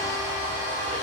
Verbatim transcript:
(no speech)